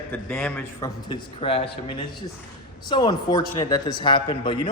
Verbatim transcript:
The damage from this crash. I mean, it's just so unfortunate that this happened, but you know